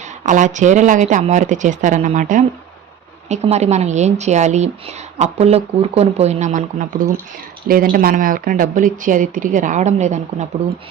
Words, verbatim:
అలా చీరలాగైతే అమ్మవారైతే చేస్తారన్నమాట. ఇక మరి మనం ఏం చేయాలి, అప్పుల్లో కూరుకొని పోయినాం అనుకున్నప్పుడు, లేదంటే మనం ఎవరికైనా డబ్బులు ఇచ్చి అది తిరిగి రావడం లేదనుకున్నప్పుడు